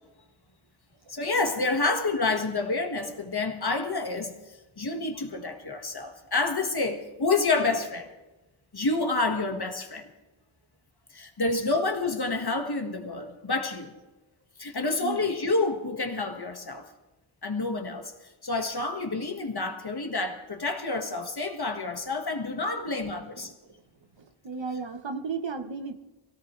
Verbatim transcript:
So, yes, there has been rise in the awareness, but then idea is you need to protect yourself. As they say, who is your best friend? You are your best friend. There is no one who's going to help you in the world but you. And it's only you who can help yourself and no one else. So I strongly believe in that theory that protect yourself, safeguard yourself, and do not blame others. Yeah, yeah, completely agree with